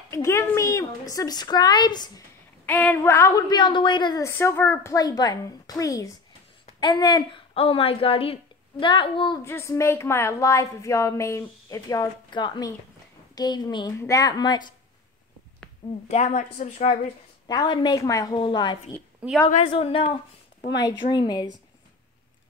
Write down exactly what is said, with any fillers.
give me subscribes, and I would be on the way to the silver play button, please. And then, oh my God, you, that will just make my life if y'all made, if y'all got me, gave me that much, that much subscribers. That would make my whole life. Y'all guys don't know what my dream is.